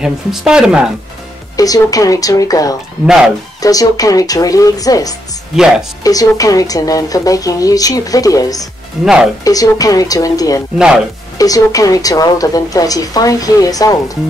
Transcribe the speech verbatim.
him from Spider-Man. Is your character a girl? No. Does your character really exist? Yes. Is your character known for making YouTube videos? No. Is your character Indian? No. Is your character older than thirty-five years old?